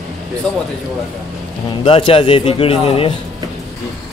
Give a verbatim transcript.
Sama te jual kan? Dah cah je tiga ini ni.